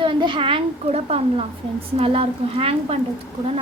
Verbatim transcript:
வந்து ஹேங் கூட பண்ணலாம் ஃப்ரெண்ட்ஸ், நல்லாயிருக்கும். ஹேங் பண்ணுறதுக்கு கூட